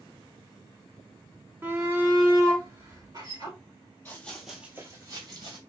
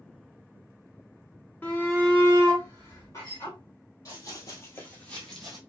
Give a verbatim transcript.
(no speech)